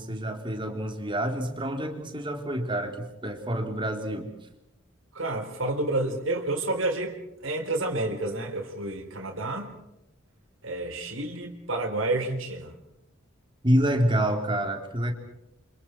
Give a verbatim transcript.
Você já fez algumas viagens? Para onde é que você já foi, cara, que é fora do Brasil? Cara, fora do Brasil, eu, eu só viajei entre as Américas, né? Eu fui Canadá, eh, Chile, Paraguai e Argentina. Que legal, cara. Que legal.